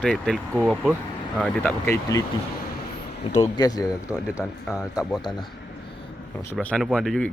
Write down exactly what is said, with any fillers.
straight telco apa, uh, dia tak pakai utility. Untuk gas je, dia tak, uh, tak bawah tanah. Oh, sebelah sana pun ada juga